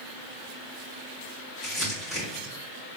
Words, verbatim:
(no speech)